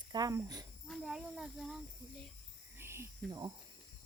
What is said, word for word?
pescamos. ¿Dónde hay una gran culebra? No.